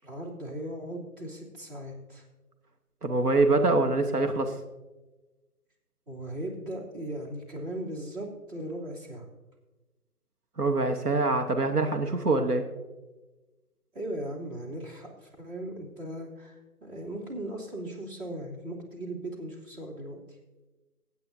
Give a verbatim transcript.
العرض هيقعد ست ساعات. طب هو ايه بدأ ولا لسه هيخلص؟ وهيبدأ يعني كمان بالظبط ربع ساعة. ربع ساعة؟ طب احنا هنلحق نشوفه ولا ايه؟ أيوة يا عم هنلحق، فاهم أنت؟ ممكن أصلا نشوف سوا، يعني ممكن تجيلي البيت ونشوف سوا دلوقتي.